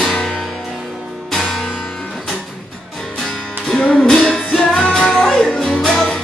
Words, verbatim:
You're